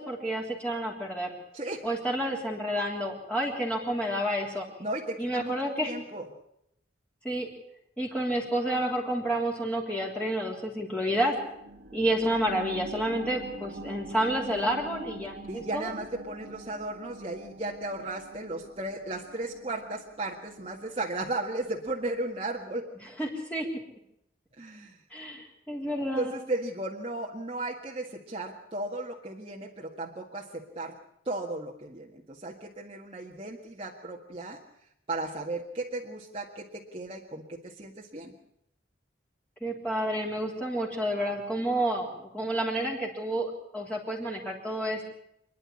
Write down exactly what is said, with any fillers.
porque ya se echaron a perder, Sí. o estarla desenredando. Ay, qué enojo me daba eso. No, y te Y me quita mucho acuerdo que tiempo. sí, y con mi esposo ya mejor compramos uno que ya trae las luces incluidas y es una maravilla. Solamente pues ensamblas el árbol y ya, Y es ya nada todo. más te pones los adornos y ahí ya te ahorraste los tres, las tres cuartas partes más desagradables de poner un árbol. Sí, es verdad. Entonces te digo, no, no hay que desechar todo lo que viene, pero tampoco aceptar todo lo que viene. Entonces hay que tener una identidad propia para saber qué te gusta, qué te queda y con qué te sientes bien. Qué padre, me gusta mucho, de verdad, cómo, cómo la manera en que tú, o sea, puedes manejar todo esto